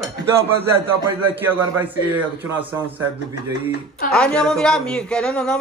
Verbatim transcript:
Então, rapaziada, então a partir daqui agora vai ser a continuação, série do vídeo aí. Ah, minha mão virar amiga, querendo ou não.